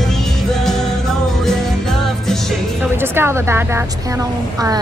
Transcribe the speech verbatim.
So we just got out of the Bad Batch panel. Uh,